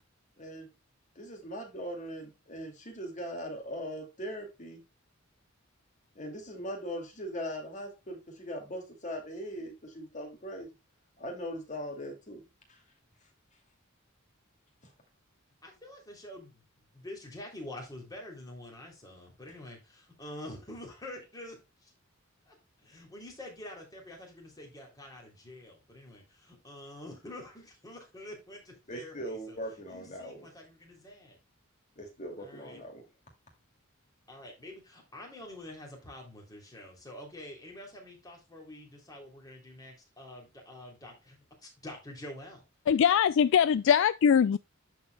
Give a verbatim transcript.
And this is my daughter, and, and she just got out of uh, therapy. And this is my daughter. She just got out of the hospital because she got busted upside the head because she was talking crazy. I noticed all that too. I feel like the show Mister Jackie watched was better than the one I saw. But anyway, um, when you said get out of therapy, I thought you were going to say get, got out of jail. But anyway, um, went to they therapy, still so working on that one. I thought you were going to zag. They're still working right. on that one. All right, maybe I'm the only one that has a problem with this show. So, okay, anybody else have any thoughts before we decide what we're going to do next? Uh, uh, Doctor Doctor Joelle. Guys, I've got a doctor